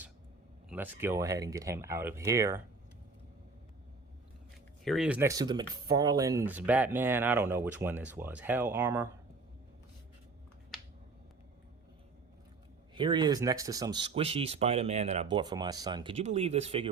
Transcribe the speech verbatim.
Let's go ahead and get him out of here. Here he is next to the McFarlane's Batman. I don't know which one this was. Hell Armor. Here he is next to some squishy Spider-Man that I bought for my son. Could you believe this figure